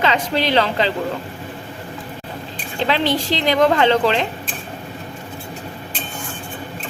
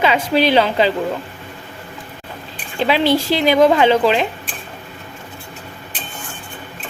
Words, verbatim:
কাশ্মীরি লঙ্কার গুঁড়ো। এবার মিশিয়ে নেব ভালো করে।